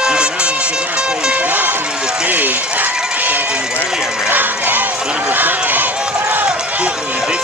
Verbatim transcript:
Moving on, Devontae Johnson in the cage. Number five.